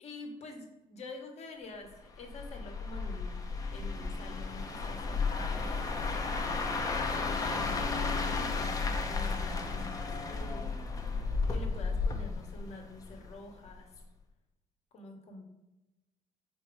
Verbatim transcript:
Y pues yo digo que deberías es hacerlo como en un, en un salón quizás cerrado, eh, oscuro, que le puedas poner, no sé, unas luces rojas, como con